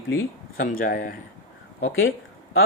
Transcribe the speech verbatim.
Deeply समझाया है। Okay.